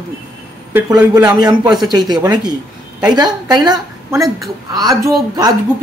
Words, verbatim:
পেট ফোলাবি বলে আমি আমি পয়সা চাইতে যাবো নাকি? তাই না তাই না মানে আজব গাছগুপি